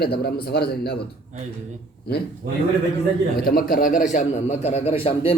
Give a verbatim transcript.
برا مسافر زين نابط. أيه. إيه؟ وتمكر رجال شام مكر رجال شام دم.